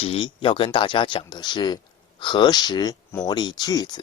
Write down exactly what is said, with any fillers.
集要跟大家讲的是何时磨砺句子。